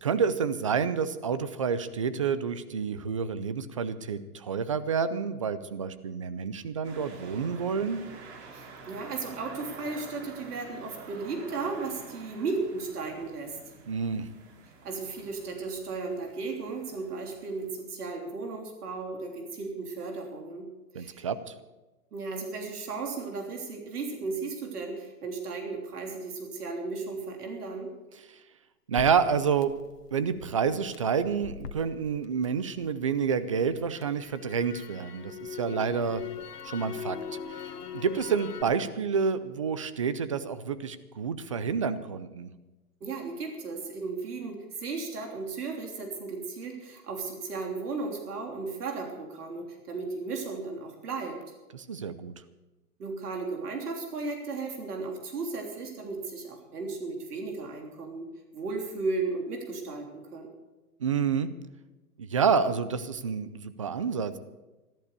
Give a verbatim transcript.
Könnte es denn sein, dass autofreie Städte durch die höhere Lebensqualität teurer werden, weil zum Beispiel mehr Menschen dann dort wohnen wollen? Ja, also autofreie Städte, die werden oft beliebter, was die Mieten steigen lässt. Hm, Also viele Städte steuern dagegen, zum Beispiel mit sozialem Wohnungsbau oder gezielten Förderungen. wenn es klappt. Ja, also welche Chancen oder Risi- Risiken siehst du denn, wenn steigende Preise die soziale Mischung verändern? Naja, also wenn die Preise steigen, könnten Menschen mit weniger Geld wahrscheinlich verdrängt werden. Das ist ja leider schon mal ein Fakt. Gibt es denn Beispiele, wo Städte das auch wirklich gut verhindern konnten? Ja, die gibt es. In Wien, Seestadt und Zürich setzen gezielt auf sozialen Wohnungsbau und Förderprogramme, damit die Mischung dann auch bleibt. Das ist ja gut. Lokale Gemeinschaftsprojekte helfen dann auch zusätzlich, damit sich auch Menschen mit weniger Einkommen wohlfühlen und mitgestalten können. Mhm. Ja, also das ist ein super Ansatz.